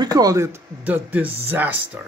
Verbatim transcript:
We called it the disaster.